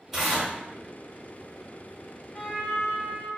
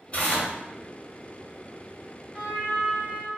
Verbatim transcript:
(no speech)